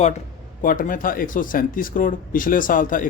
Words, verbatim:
quarter quarter में था एक सौ सैंतीस करोड़, पिछले साल था